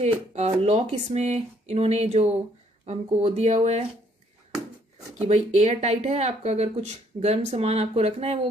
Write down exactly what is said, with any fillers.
lock इसमें इन्होंने जो हमको वो दिया हुआ है कि भाई एयर टाइट है, आपका अगर कुछ गर्म सामान आपको रखना है वो